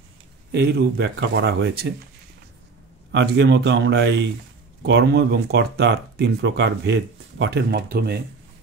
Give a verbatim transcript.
এই রূপ ব্যাখ্যা করা হয়েছে। আজকের মতো আমরা এই কর্ম এবং কর্তার তিন প্রকার ভেদ পাঠের মাধ্যমে